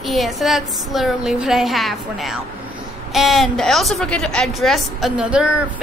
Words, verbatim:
Yeah, so that's literally what I have for now. And I also forget to address another